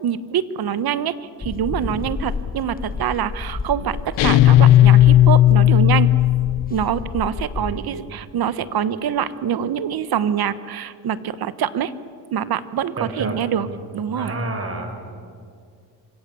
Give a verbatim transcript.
nhịp beat của nó nhanh ấy, thì đúng là nó nhanh thật, nhưng mà thật ra là không phải tất cả các bạn nhạc hip hop nó đều nhanh. Nó nó sẽ có những cái nó sẽ có những cái loại những những cái dòng nhạc mà kiểu là chậm ấy mà bạn vẫn có thể nghe được, đúng rồi.